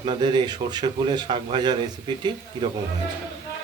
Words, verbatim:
আপনাদের এই সর্ষে ফুলের শাক ভাজা রেসিপিটি কীরকম হয়েছে।